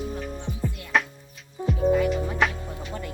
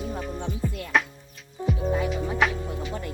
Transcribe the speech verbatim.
นี่ว่าเพิ่นว่ามันแซ่บสุดท้ายเพิ่นมาเก็บเพิ่นก็บ่ได้